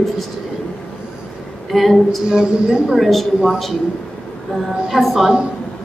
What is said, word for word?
interested in. And uh, remember, as you're watching, uh, have fun.